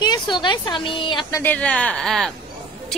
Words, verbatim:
so guys আমি আপনাদের